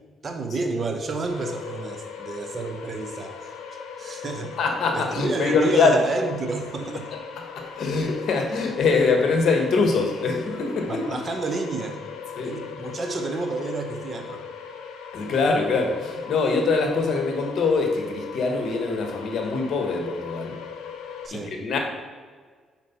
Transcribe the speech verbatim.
Estamos bien igual, yo banco esa forma de, de hacer prensa. Pero claro, adentro. eh, de prensa de intrusos. Bajando línea. Sí. Muchachos, tenemos que venir a Cristiano. Claro, claro. No, y otra de las cosas que me contó es que Cristiano viene de una familia muy pobre de Portugal. Sí. Y que na-